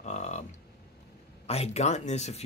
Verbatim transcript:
Um, I had gotten this a few